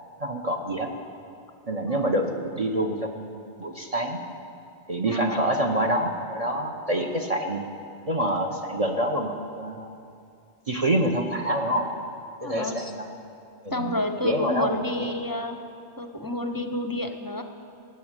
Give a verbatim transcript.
nó không còn gì hết. Nên là nếu mà được đi luôn trong buổi sáng thì đi phản phở xong qua đó, ở đó tại vì cái sạn nếu mà sạn gần đó mà chi phí mình không thả đúng không? Cái đấy sạn xong rồi tôi cũng muốn đi tôi cũng muốn đi bưu điện nữa.